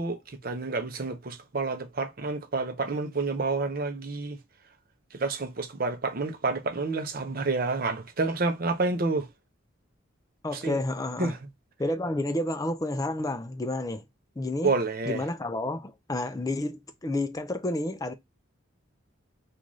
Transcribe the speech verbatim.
kitanya nggak bisa nge-push kepala departemen, kepala departemen punya bawahan lagi. Kita harus nge-push kepala departemen, kepala departemen bilang sabar ya. Aduh, kita nggak bisa ngapa-ngapain tuh. Oke, Pasti heeh. Beda bang, gini aja bang, aku punya saran bang. Gimana nih? Gini, boleh. gimana kalau ah, di di kantorku nih ada